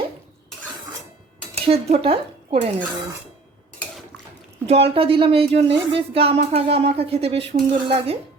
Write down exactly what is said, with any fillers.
সেদ্ধটা করে নেব। জলটা দিলাম এই জন্যে, বেশ গা মাখা গা মাখা খেতে বেশ সুন্দর লাগে।